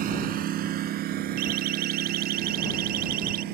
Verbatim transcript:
(no speech)